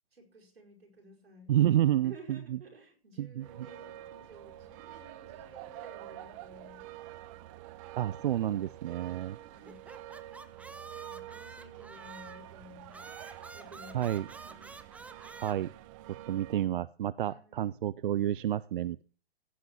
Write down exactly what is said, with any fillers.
チェックしてみてください。じゅう以上、じゅうにん以上になってるんですね。あ、そうなんですね。楽しいゲームなので、見てみてはい。ください。はい。ちょっと見てみます。またはい。感想を共有しますね。